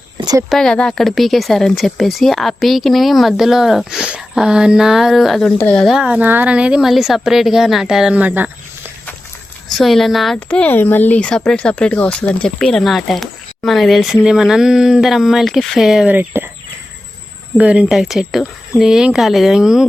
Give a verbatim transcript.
చెప్పా కదా అక్కడ పీకేశారని చెప్పేసి, ఆ పీకినవి మధ్యలో నారు అది ఉంటుంది కదా, ఆ నారు అనేది మళ్ళీ సపరేట్గా నాటారనమాట. సో ఇలా నాటితే మళ్ళీ సపరేట్ సపరేట్గా వస్తుందని చెప్పి ఇలా నాటారు. మనకు తెలిసింది మనందరి అమ్మాయిలకి ఫేవరెట్ గోరింటాకు చెట్టు. ఏం కాలేదు,